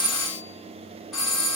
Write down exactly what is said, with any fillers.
(no speech)